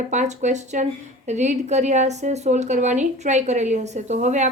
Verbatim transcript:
પાંચ question read કર્યા હશે, સોલ્વ કરવાની ટ્રાય કરેલી હશે। તો હવે